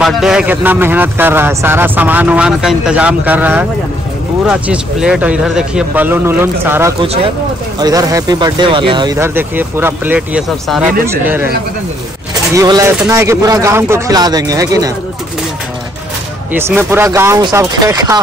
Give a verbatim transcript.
Birthday है, कितना मेहनत कर रहा है, सारा सामान वामान का इंतजाम कर रहा है, पूरा चीज प्लेट। और इधर देखिए बलून उलून सारा कुछ है, और इधर हैप्पी बर्थडे वाला है। इधर देखिए पूरा प्लेट ये सब सारा कुछ ले रहे हैं। ये वाला इतना है कि पूरा गाँव को खिला देंगे, है कि ना। इसमें पूरा गाँव सब खा